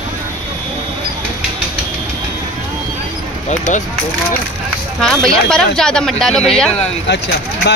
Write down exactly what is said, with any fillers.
बस बस हाँ भैया, बर्फ ज्यादा मत डालो भैया। अच्छा।